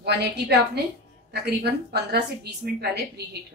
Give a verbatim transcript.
एक सौ अस्सी पे आपने तकरीबन पंद्रह से बीस मिनट पहले प्री हीट